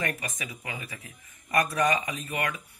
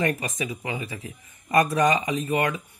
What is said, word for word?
Percent উৎপাদন হয়ে থাকে। আগ্রা, আলিগড়,